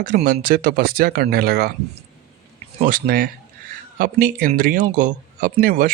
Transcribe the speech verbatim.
एकाग्र मन से तपस्या करने लगा। उसने अपनी इंद्रियों को अपने वश